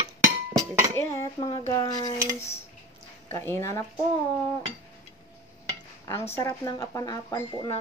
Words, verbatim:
That's it, mga guys. Kainan na po. Ang sarap ng apan-apan po natin.